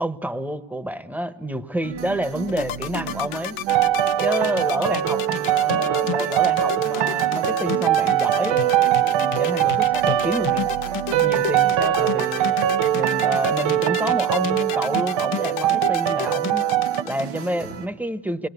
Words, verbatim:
ông cậu của bạn á, nhiều khi đó là vấn đề kỹ năng của ông ấy. Chứ lỡ bạn học uh, lỡ bạn học uh, marketing xong bạn giỏi trở thành một xuất sắc kiếm được nhiều tiền sao? Tại vì mình, uh, mình cũng có một ông cậu luôn, ổng làm marketing là ổng làm cho mấy, mấy cái chương trình